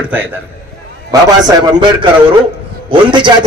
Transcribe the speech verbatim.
ಇದ್ದಾರೆ. ಬಾಬಾ ಸಾಹೇಬ್ ಅಂಬೇಡ್ಕರ್ ಅವರು ಒಂದು ಜಾತಿ